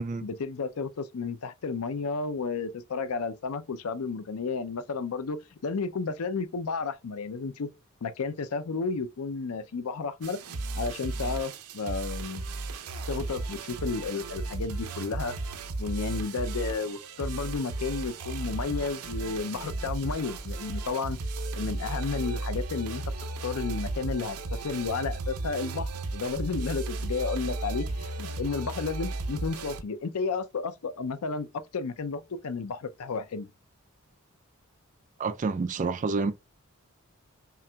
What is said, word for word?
بتبدأ تغطس من تحت المية وتتفرج على السمك والشعاب المرجانية. يعني مثلا برضو لازم يكون، بس لازم يكون بحر أحمر، يعني لازم تشوف مكان تسافره يكون فيه بحر أحمر علشان تعرف آم، تغطس وتشوف ال- ال- الحاجات دي كلها. وإن يعني ده ده وتختار برضو مكان يكون مميز، البحر بتاعه مميز، لأن طبعا من أهم الحاجات اللي أنت بتختار المكان اللي هتسافر له على أساسها البحر. وده برضو اللي أنا كنت جاي أقول لك عليه، ان البحر لازم يكون صافي. انت ايه اصلا اصلا مثلا اكتر مكان رحته كان البحر بتاعه حلو؟ اكتر بصراحه زي